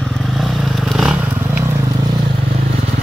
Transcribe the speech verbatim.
(no speech)